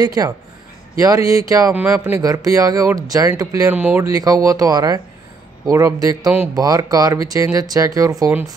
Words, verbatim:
ये क्या यार, ये क्या, मैं अपने घर पे आ गया और जाइंट प्लेयर मोड लिखा हुआ तो आ रहा है। और अब देखता हूँ बाहर कार भी चेंज है, चेक योर फोन।